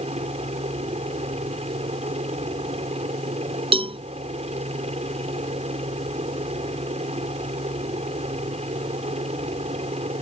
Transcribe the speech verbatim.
(no speech)